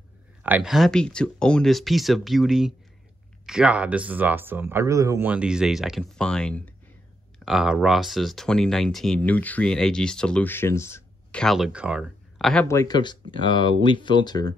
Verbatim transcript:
I'm happy to own this piece of beauty. God, this is awesome. I really hope one of these days I can find uh, Ross's twenty nineteen Nutrien A G Solutions Colored car. I have Blake Cook's uh, leaf filter,